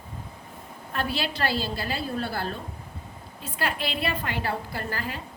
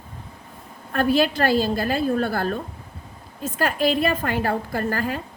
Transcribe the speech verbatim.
अब ये ट्राइंगल है, यूँ लगा लो। इसका एरिया फाइंड आउट करना है।